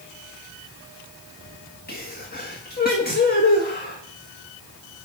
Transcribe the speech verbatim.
(no speech)